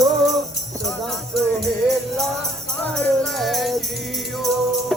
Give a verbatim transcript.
ਸਦਾ ਸੁਹੇਲਾ ਕਰ ਲੈ ਜੀਓ।